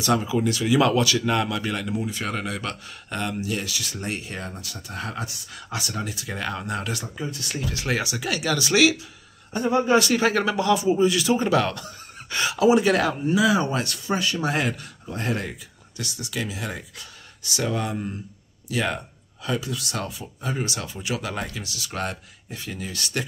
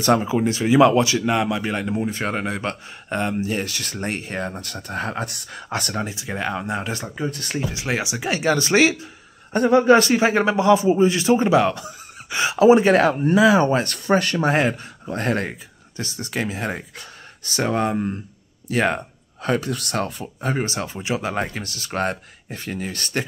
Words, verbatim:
time recording this video. You might watch it now, it might be like in the morning for you, I don't know, but um yeah, it's just late here, and I just had to have, I just I said I need to get it out now. Just like, go to sleep, it's late. I said, I ain't going to sleep. I said, if I go to sleep, I ain't gonna remember half of what we were just talking about. I want to get it out now while it's fresh in my head. I got a headache. This this gave me a headache. So um yeah, hope this was helpful. Hope it was helpful. Drop that like and subscribe if you're new. Stick